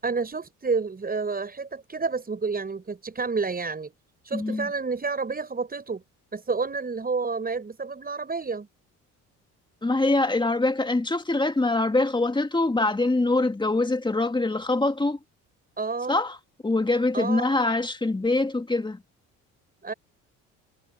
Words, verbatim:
انا شفت آه، حتت كده، بس ما كن- يعني ما كانتش كامله يعني. شفت مم. فعلا ان في عربيه خبطته، بس قلنا اللي هو مات بسبب العربيه. ما هي العربية ك... انت شفتي لغاية ما العربية خبطته وبعدين نور اتجوزت الراجل اللي خبطه، اه. صح؟ وجابت اه. ابنها عاش في البيت وكده.